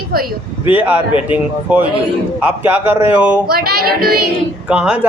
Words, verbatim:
For you. We are waiting for you. आप क्या कर रहे हो? What are you doing? कहाँ जा